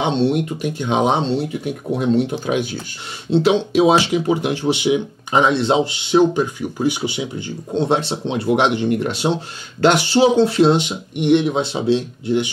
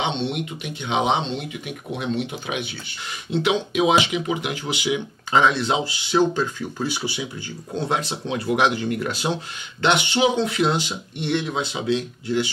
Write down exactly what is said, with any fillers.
muito, tem que ralar muito e tem que correr muito atrás disso. Então, eu acho que é importante você analisar o seu perfil. Por isso que eu sempre digo, conversa com um advogado de imigração da sua confiança e ele vai saber direcionar.